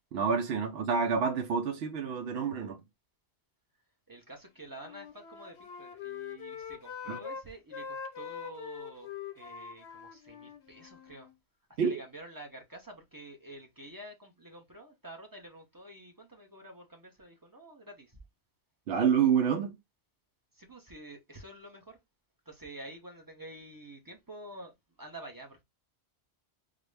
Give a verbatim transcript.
No, parece que no. O sea, capaz de fotos sí, pero de nombre no. El caso es que la Ana es fan como de Pinkford y se compró ese y le costó eh, como seis mil pesos, creo. Hasta le ¿Sí? cambiaron la carcasa porque el que ella comp- le compró estaba rota y le preguntó, ¿y cuánto me cobra por cambiársela? Y dijo, no, gratis. Ah, loco, buena onda. Sí, pues sí, eso es lo mejor. Entonces ahí cuando tengáis tiempo, anda para allá,